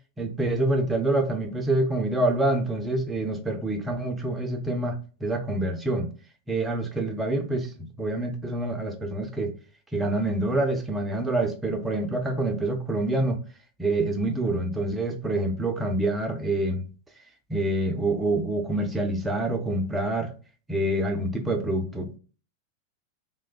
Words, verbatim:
el peso frente al dólar también pues se ve como muy devaluado, entonces eh, nos perjudica mucho ese tema de esa conversión. Eh, a los que les va bien, pues obviamente son a, a las personas que, que ganan en dólares, que manejan dólares, pero por ejemplo acá con el peso colombiano eh, es muy duro, entonces por ejemplo cambiar eh, eh, o, o- o comercializar o comprar eh, algún tipo de producto